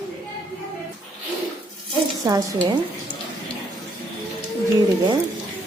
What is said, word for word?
ಸಾಸಿವೆ, ಜೀರಿಗೆ,